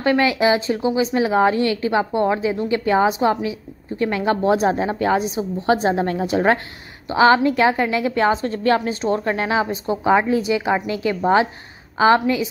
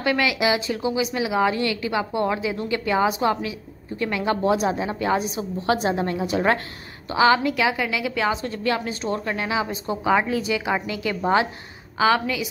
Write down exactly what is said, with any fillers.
पे मैं छिलकों को इसमें लगा रही हूँ। एक टिप आपको और दे दूँ कि प्याज को आपने, क्योंकि महंगा बहुत ज़्यादा है ना, प्याज इस वक्त बहुत ज़्यादा महंगा चल रहा है, तो आपने क्या करना है कि प्याज को जब भी आपने स्टोर करना है ना, आप इसको काट लीजिए। काटने के बाद आपने